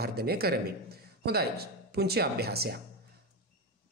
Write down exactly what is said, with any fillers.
වර්ධනය කරමින්. හොඳයි පුංචි අභ්‍යාසයක්.